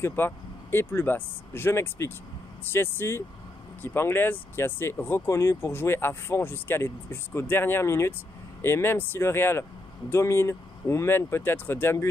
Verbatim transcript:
pas et plus basse. Je m'explique. Chelsea, équipe anglaise qui est assez reconnue pour jouer à fond jusqu'à les, jusqu'aux dernières minutes. Et même si le Real domine ou mène peut-être d'un but